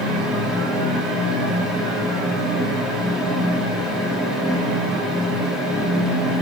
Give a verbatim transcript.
(no speech)